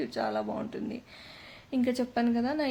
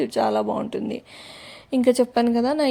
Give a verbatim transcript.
చాలా బాగుంటుంది. ఇంకా చెప్పాను కదా,